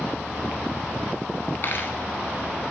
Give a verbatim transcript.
(no speech)